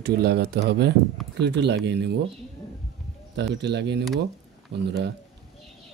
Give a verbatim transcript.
একটু লাগাতে হবে, একটু লাগিয়ে নেব, তারপরে লাগিয়ে নেব বন্ধুরা।